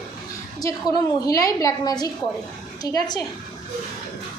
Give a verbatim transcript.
যে কোনো মহিলাই ব্ল্যাক ম্যাজিক করে, ঠিক আছে।